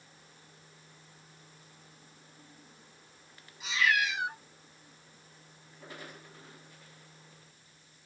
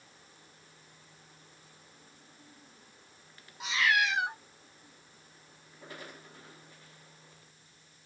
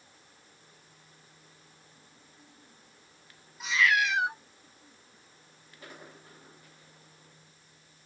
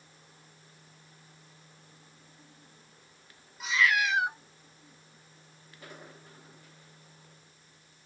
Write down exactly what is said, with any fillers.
(no speech)